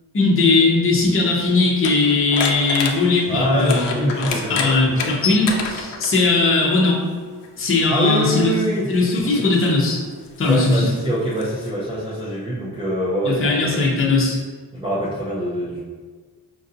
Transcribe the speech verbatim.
Une des, une des six pierres d'infini qui est volée par, ah, euh, par, par Peter Quill, c'est euh, Ronan. C'est ah, oui, le, le sophisme de Thanos. Enfin, ouais, le sophisme. Ok, ouais, ça, ça, ça, ça j'ai vu. Donc, euh, ouais, de faire alliance avec Thanos. Je me rappelle très bien de.